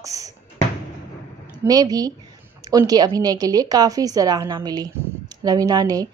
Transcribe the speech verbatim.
में भी उनके अभिनय के लिए काफ़ी सराहना मिली। रवीना ने